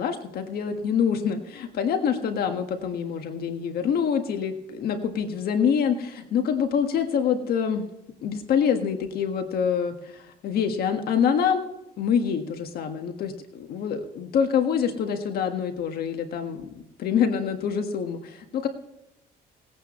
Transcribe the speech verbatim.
что так делать не нужно. Понятно, что да, мы потом ей можем деньги вернуть или накупить взамен, но как бы получается вот э, бесполезные такие вот э, вещи. А, а на нам, мы ей то же самое. Ну то есть вот, только возишь туда-сюда одно и то же или там примерно на ту же сумму. Ну как